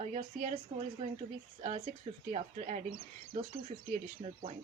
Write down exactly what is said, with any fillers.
uh, your C R S score is going to be uh, six fifty after adding those two hundred fifty additional points.